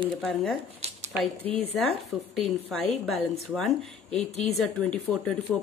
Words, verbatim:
இங்க பாருங்க five threes are fifteen, five balance one, eight threes are twenty-four, twenty-four